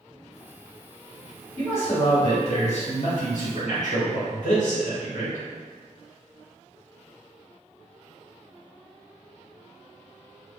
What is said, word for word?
You must allow that there's nothing supernatural about this at any rate.